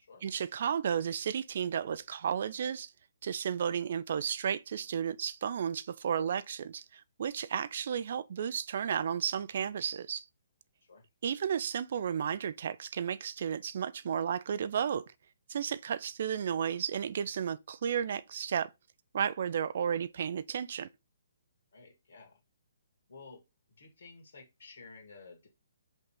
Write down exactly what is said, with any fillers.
In Chicago, the city teamed up with colleges to send voting info straight to students' phones before elections, which actually helped boost turnout on some campuses. Sure. Even a simple reminder text can make students much more likely to vote, since it cuts through the noise and it gives them a clear next step right where they're already paying attention. Right. Yeah. Well, do things like sharing a